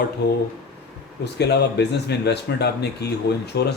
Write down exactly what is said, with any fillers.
हो, उसके अलावा बिज़नेस में इन्वेस्टमेंट आपने की हो, इंश्योरेंस